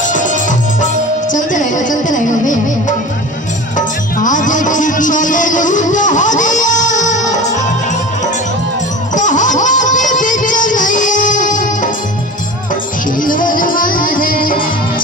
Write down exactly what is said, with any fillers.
चलते रहेगा चलते रहेगा भैया। आज की चले लूट हरिया कहां के बीच नहीं सिल्वर मारे